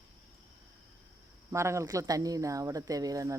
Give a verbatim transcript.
மரங்களுக்குலாம் தண்ணி நான் விட தேவையில்லை.